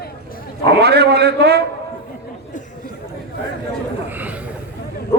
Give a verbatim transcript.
हमारे वाले तो